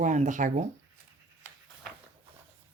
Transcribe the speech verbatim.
Un dragon.